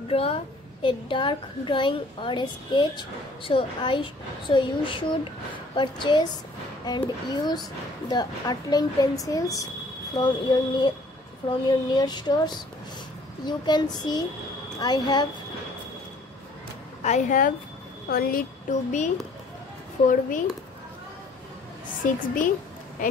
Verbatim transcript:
draw a dark drawing or a sketch, so I so you should purchase and use the outline pencils from your near from your near stores. You can see I have I have only two B, four B, six B